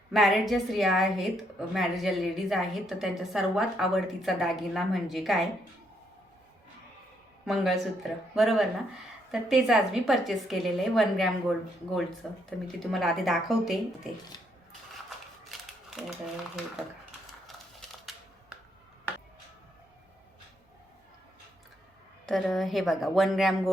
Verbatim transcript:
Married ज्या स्त्रिया आहेत, मॅरिड ज्या लेडीज आहेत, तर त्यांच्या सर्वात आवडतीचा दागिना म्हणजे काय? मंगळसूत्र, बरोबर ना? तर तेच आज मी परचेस केलेलं आहे वन ग्रॅम गोल्ड गोल्डचं. तर मी ते तुम्हाला आधी दाखवते. ते तर हे बघा, तर हे बघा वन ग्रॅम गोल्ड